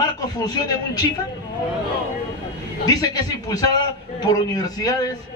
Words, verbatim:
marco funciona en un chifa? Dice que es impulsada por universidades